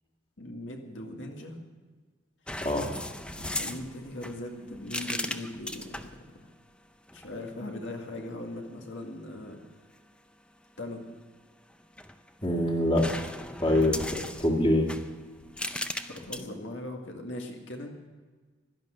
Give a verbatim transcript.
ميد ونينجا. اه مين تاني كان زاد نينجا ونينجا؟ مش عارف أهبد أي حاجة، هقول لك مثلا آه، تانو. مم، لا. طيب كوبليه. بهزر معايا بقى وكده، ماشي كده.